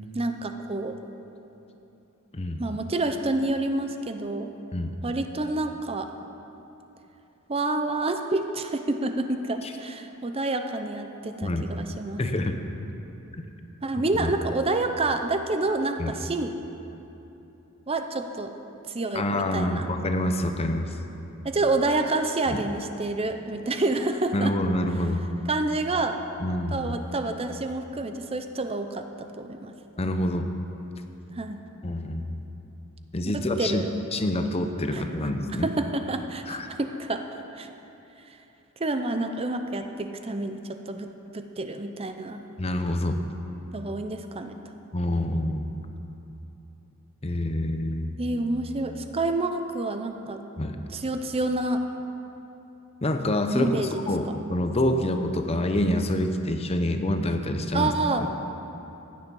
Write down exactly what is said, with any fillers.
なんかこう、うん、まあもちろん人によりますけど、うん、割となんかわーわーみたいななんか穏やかにやってた気がします、うん、あみんななんか穏やかだけどなんか芯はちょっと強いみたいな。わかりますわかります。ちょっと穏やか仕上げにしてるみたいななるほどなるほど感じが、うん、多分私も含めてそういう人が多かったと思います。なるほど。はい、うん、実は芯が通ってる方なんですね。なんかけどまあなんかうまくやっていくためにちょっとぶぶってるみたいな。なるほど。のが多いんですかねと。えー、えー、面白い。スカイマークはなんか強強な、はい、なんかそれこそこの同期の子とか家に遊びに来て一緒にご飯食べたりしたんですけど、